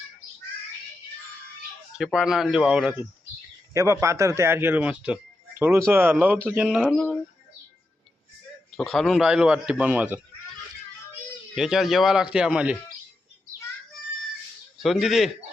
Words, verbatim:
हे पानं आणली वावरातून. हे बा पातर तयार केलं मस्त. थोडंसं लवचं चिन्ह झालं तो खालून राहिलं वाटते बनवायचं. ह्याच्यात जेवा लागते आम्हाला. सोन दीदी